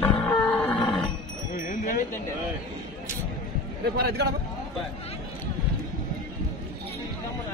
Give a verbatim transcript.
రేపు